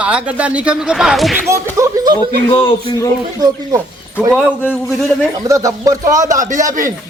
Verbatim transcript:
તારા કરતા નહીં ખમી કો પા ઓપિંગો ઓપિંગો ઓપિંગો ઓપિંગો ઓપિંગો ઓપિંગો ઓપિંગો તું કહો ઉગે ઉગે તમે અમે તો જબ્બર ચડા દાબી દાબી